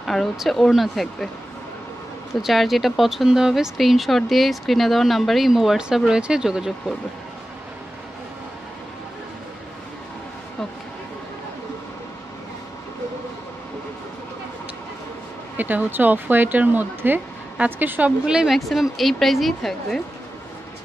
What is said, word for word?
আর হচ্ছে ওড়না থাকবে। তো যার যেটা পছন্দ হবে স্ক্রিনশট দিয়ে স্ক্রিনে দেওয়া নাম্বারে ইমো হোয়াটসঅ্যাপ রয়েছে, যোগাযোগ করবে। ওকে, এটা হচ্ছে অফ হোয়াইটের মধ্যে। আজকে সবগুলোই ম্যাক্সিমাম এই প্রাইসেই থাকবে।